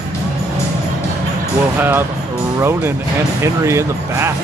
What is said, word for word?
We'll have Ronan and Henry in the back.